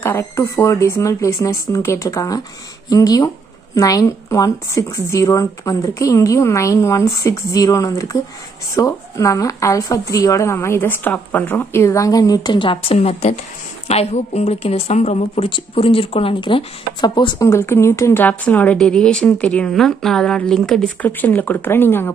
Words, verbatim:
correct to four decimal places னு கேட்டிருக்காங்க. இங்கேயும் nine one six zero வந்திருக்கு, இங்கேயும் nine one six zero வந்திருக்கு. ஸோ நம்ம ஆல்ஃபா த்ரீயோட நம்ம இதை ஸ்டாப் பண்ணுறோம். இதுதாங்க Newton Raphson method. I hope உங்களுக்கு இந்த சம் ரொம்ப புரிச்சு புரிஞ்சிருக்கும்னு நினைக்கிறேன். சப்போஸ் உங்களுக்கு நியூட்டன் ராப்சனோட டெரிவேஷன் தெரியணும்னா நான் அதனோட லிங்கை டிஸ்கிரிப்ஷனில் கொடுக்குறேன். நீங்கள் அங்கே